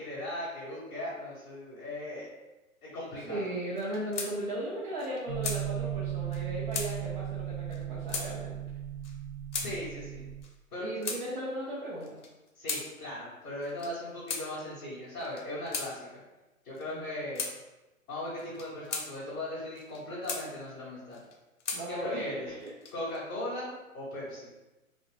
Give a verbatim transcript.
le da, que busca, no sé, eh, es complicado. Sí, realmente muy complicado. Yo me quedaría con lo de las cuatro personas y de ahí para allá que pase lo que tenga que pasar realmente. Sí, sí, sí. Pero, ¿y tienes alguna otra pregunta? Sí, claro, pero esto va a ser un poquito más sencillo, ¿sabes? Es una clásica. Yo creo que vamos a ver qué tipo de personas tú. Esto va a decidir completamente nuestra amistad. ¿Qué prefieres? ¿Coca-Cola o Pepsi?